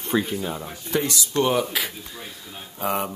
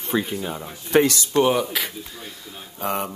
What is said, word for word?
freaking out on Facebook. Um,